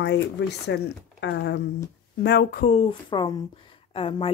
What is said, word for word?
my recent um, mail call from uh, my